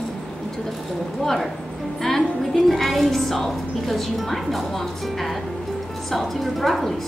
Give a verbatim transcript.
into the cold water. And we didn't add any salt because you might not want to add salt to your broccoli.